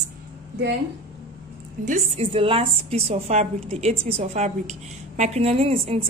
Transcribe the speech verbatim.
Then this is the last piece of fabric, the eighth piece of fabric. My crinoline is inside